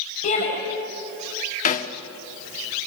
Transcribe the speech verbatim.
(no speech)